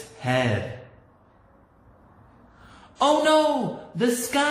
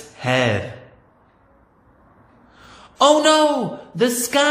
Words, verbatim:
hair. Oh no, the sky